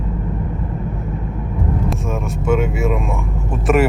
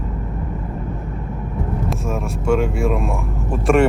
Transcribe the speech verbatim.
Зараз перевіримо утримання.